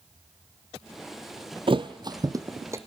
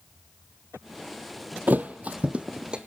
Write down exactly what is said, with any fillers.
(no speech)